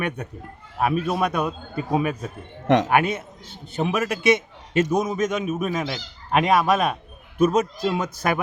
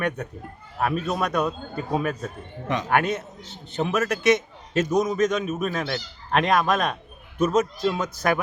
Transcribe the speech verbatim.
कोम्यात जाते, आम्ही जो मत आहोत ते कोम्यात जाते आणि शंभर टक्के हे दोन उमेदवार निवडून येणार आहेत आणि आम्हाला तुर्बत मत साहेब